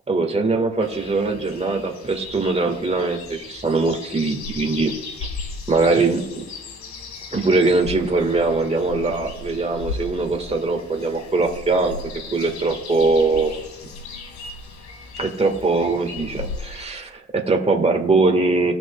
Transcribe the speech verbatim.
Allora, se andiamo a farci solo la giornata, a prestumo tranquillamente ci stanno molti liti, quindi magari pure che non ci informiamo, andiamo là, vediamo se uno costa troppo, andiamo a quello a fianco, se quello è troppo, è troppo, come si dice, è troppo a barboni,